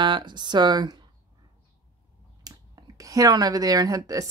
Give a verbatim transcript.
Uh, so head on over there and hit the